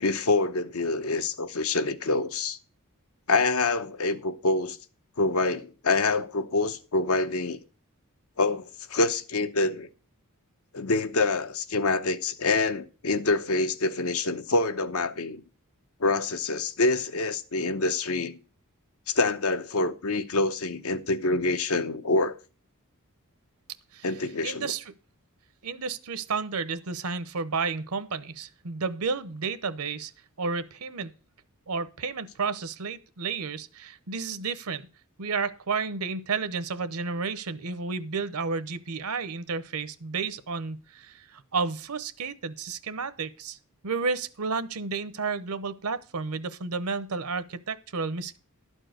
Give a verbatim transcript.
before the deal is officially closed. I have a proposed provide I have proposed providing obfuscated data schematics and interface definition for the mapping processes. This is the industry standard for pre-closing integration work. Integration work. Industry Industry standard is designed for buying companies. The build database or repayment or payment process late layers, this is different. We are acquiring the intelligence of a generation if we build our G P I interface based on obfuscated schematics. We risk launching the entire global platform with a fundamental architectural